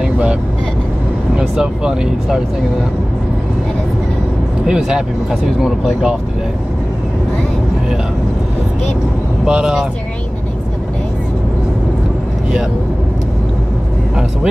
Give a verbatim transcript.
But it was so funny. He started singing that. That is funny. He was happy because he was going to play golf today. What? Yeah. It's good. But uh. It's supposed to rain the next couple days. Yeah. All right, so we.